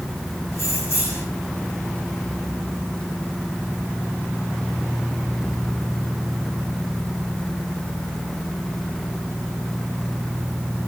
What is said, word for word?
(no speech)